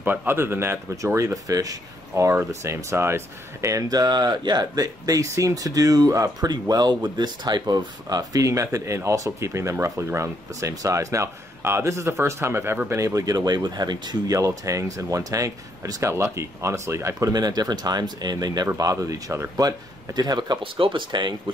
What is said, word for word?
But other than that, the majority of the fish are the same size. And uh, yeah, they, they seem to do uh, pretty well with this type of uh, feeding method, and also keeping them roughly around the same size. Now, uh, this is the first time I've ever been able to get away with having two yellow tangs in one tank. I just got lucky, honestly. I put them in at different times and they never bothered each other. But I did have a couple Scopus tangs, which